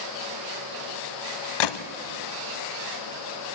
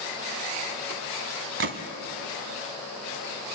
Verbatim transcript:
(no speech)